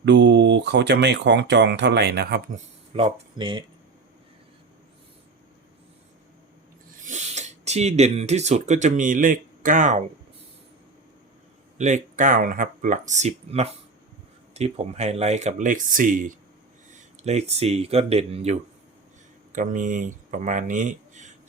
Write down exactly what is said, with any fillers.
ดูเขาจะไม่คล้องจองเท่าไหร่นะครับรอบนี้ที่เด่นที่สุดก็จะมีเลขเก้าเลขเก้านะครับหลักสิบเนาะที่ผมไฮไลท์กับเลขสี่เลขสี่ก็เด่นอยู่ก็มีประมาณนี้